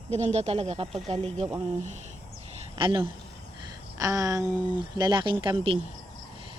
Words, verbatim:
Ganun daw talaga kapag kaligaw ang ano, ang lalaking kambing.